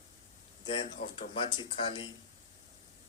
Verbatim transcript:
then automatically